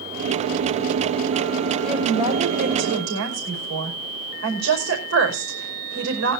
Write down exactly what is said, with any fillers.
He had never been to a dance before, and just at first, he did not